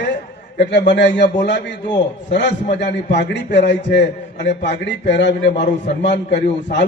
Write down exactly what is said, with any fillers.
એટલે મને અહીંયા બોલાવી જો સરસ મજાની પાઘડી પહેરાઈ છે અને પાઘડી પહેરાવીને મારું સન્માન કર્યું.